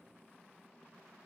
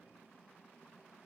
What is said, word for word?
(no speech)